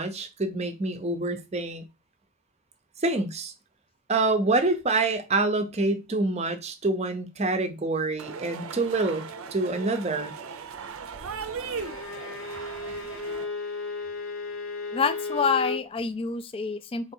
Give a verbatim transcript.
much could make me overthink things. Uh, what if I allocate too much to one category and too little to another? That's why I use a simple